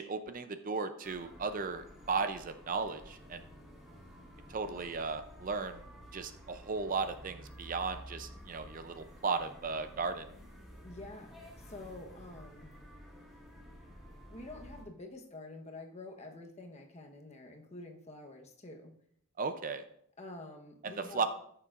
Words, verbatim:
opening the door to other bodies of knowledge, and you totally uh, learn just a whole lot of things beyond just, you know, your little plot of uh, garden. Yeah, so um, we don't have the biggest garden, but I grow everything I can in there, including flowers too. Okay. Um, And the we have, flo-